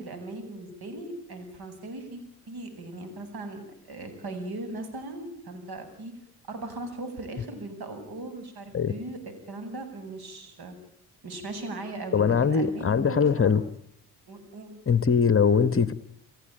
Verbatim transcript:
الألماني بالنسبة لي الفرنساوي فيه كتير، يعني أنت مثلًا آآ cahier مثلًا، فأنت في أربع، خمس حروف في الآخر بينطقوا O مش عارف E أيوه. الكلام ده مش مش ماشي معايا طب أوي، أنا لكن عندي ألماني عندي حل حلو. قُل، قُل. أنتِ لو أنتِ ف